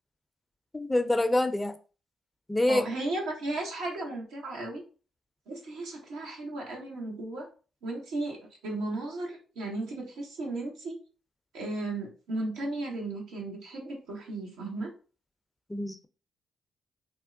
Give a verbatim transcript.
للدرجة دي يعني! آه، ليه؟ هي ما فيهاش حاجة ممتعة أوي، بس هي شكلها حلو أوي من جوّه، وأنتِ المناظر يعني أنتِ بتحسي إن أنتِ آمم، منتمية للمكان، بتحبي تروحيه، فاهمة؟ بالضبط.